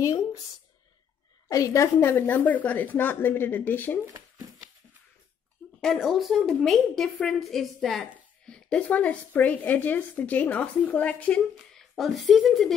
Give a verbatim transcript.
use. And it doesn't have a number because it's not limited edition. And also the main difference is that this one has sprayed edges, the Jane Austen collection, while the Seasons edition